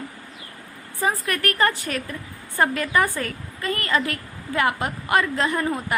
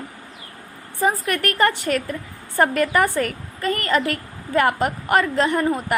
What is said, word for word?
संस्कृति का क्षेत्र सभ्यता से कहीं अधिक व्यापक और गहन होता है।